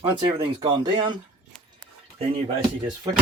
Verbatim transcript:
Once everything's gone down, then you basically just flick